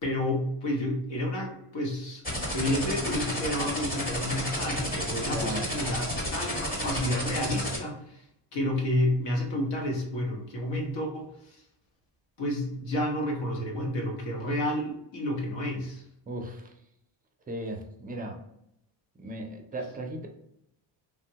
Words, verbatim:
Pero, pues, yo era una, pues, evidentemente yo esperaba mucho, era una extraña, pero era una posibilidad, una capacidad realista, que lo que me hace preguntar es, bueno, ¿en qué momento, pues, ya nos reconoceremos entre lo que es real y lo que no es? Uf, sí, mira, me tra- trajiste